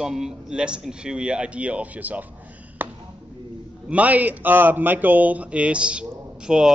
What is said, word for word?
some less inferior idea of yourself. My uh, my goal is for